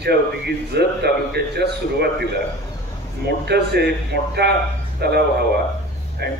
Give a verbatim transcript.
इच्छा होती की जत तालुक्याच्या सुरुवातीला मोठा से मोठा तलाव व्हावा